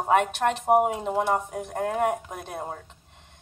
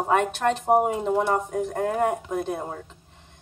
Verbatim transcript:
I tried following the one off his internet, but it didn't work.